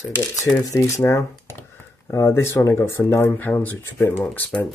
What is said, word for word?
So I get two of these now. Uh, this one I got for nine pounds, which is a bit more expensive.